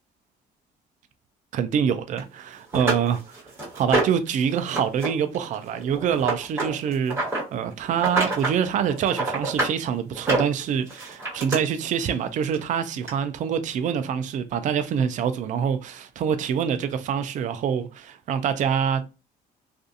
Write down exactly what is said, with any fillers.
肯定有的。呃，好吧，就举一个好的跟一个不好的吧。有个老师就是，呃，他我觉得他的教学方式非常的不错，但是存在一些缺陷吧，就是他喜欢通过提问的方式把大家分成小组，然后通过提问的这个方式，然后让大家